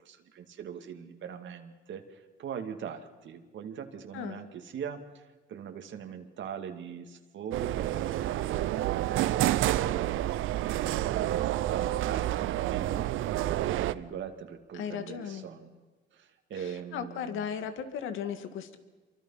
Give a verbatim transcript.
corso di pensiero così liberamente, può aiutarti. Può aiutarti secondo me Ah. anche sia per una questione mentale di sfogo creativo, sia tra virgolette, "per Hai proteggere il ragione. sonno". No, guarda, Ehm hai ra proprio ragione su questo